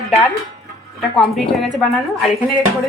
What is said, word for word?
ডাল এটা কমপ্লিট হয়ে গেছে বানানো। আর এখানে করে